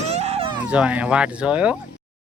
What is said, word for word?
જો અહીંયા વાટ જોયો